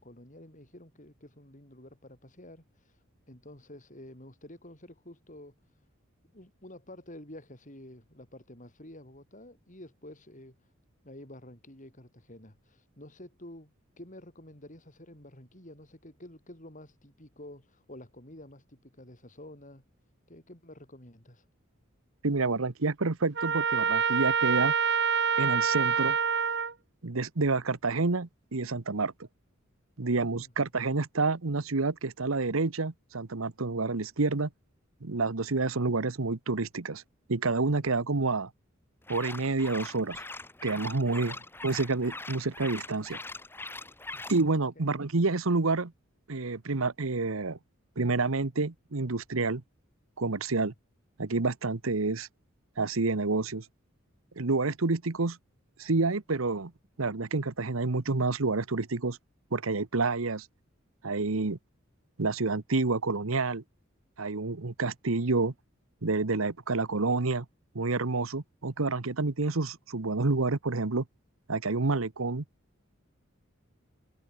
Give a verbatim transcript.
colonial y me dijeron que, que es un lindo lugar para pasear. Entonces eh, me gustaría conocer justo un- una parte del viaje, así la parte más fría, Bogotá, y después eh, ahí Barranquilla y Cartagena. No sé tú, ¿qué me recomendarías hacer en Barranquilla? No sé qué, qué, es lo qué es lo más típico o la comida más típica de esa zona. ¿Qué, qué me recomiendas? Sí, mira, Barranquilla es perfecto porque Barranquilla queda en el centro de, de Cartagena y de Santa Marta. Digamos, Mm, Cartagena está una ciudad que está a la derecha, Santa Marta un lugar a la izquierda. Las dos ciudades son lugares muy turísticas y cada una queda como a hora y media, dos horas. Quedamos muy, muy cerca de, muy cerca de distancia. Y bueno, ok. Barranquilla es un lugar eh, prima- eh, primeramente industrial, comercial. Aquí bastante es así de negocios. Lugares turísticos sí hay, pero la verdad es que en Cartagena hay muchos más lugares turísticos porque ahí hay playas, hay la ciudad antigua, colonial, hay un, un castillo de, de la época de la colonia, muy hermoso, aunque Barranquilla también tiene sus, sus buenos lugares, por ejemplo, aquí hay un malecón